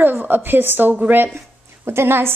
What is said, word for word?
of a pistol grip with a nice